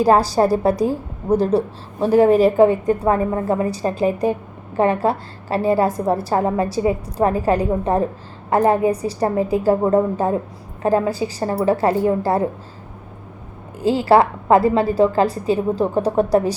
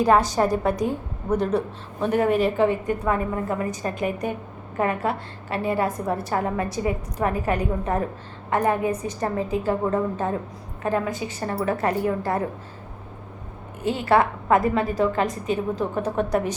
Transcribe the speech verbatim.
ఈ రాష్ట్రాధిపతి బుధుడు. ముందుగా వీరి యొక్క వ్యక్తిత్వాన్ని మనం గమనించినట్లయితే కనుక కన్యా రాశి వారు చాలా మంచి వ్యక్తిత్వాన్ని కలిగి ఉంటారు. అలాగే సిస్టమేటిక్గా కూడా ఉంటారు. క్రమశిక్షణ కూడా కలిగి ఉంటారు. ఇక పది మందితో కలిసి తిరుగుతూ కొత్త కొత్త విషయాలు